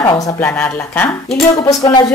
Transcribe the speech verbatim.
Vamos a aplanarla acá. Y luego pues con la ayuda